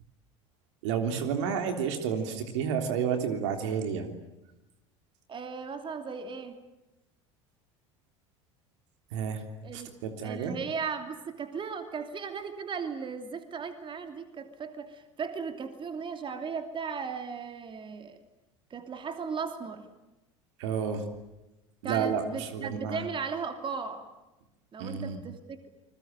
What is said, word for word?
لو مش مجمعها عادي قشطة، لما تفتكريها في أي وقت بيبعتيها لي يعني. آه مثلا زي ايه؟ ها ال- افتكرت اللي حاجة؟ هي بص، كانت لها كانت في اغاني كده، الزفت ايتن عامر دي كانت فاكره. فاكر كانت في اغنيه شعبيه بتاع آه، كانت لحسن الاسمر. اه. لا كانت لا مش بت... كانت بتعمل مجمعها. عليها ايقاع، لو انت مم. بتفتكر.